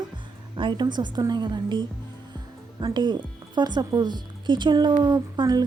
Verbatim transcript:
Items వస్తున్నాయి కదండి. అంటే ఫర్ సపోజ్ కిచెన్లో పనులు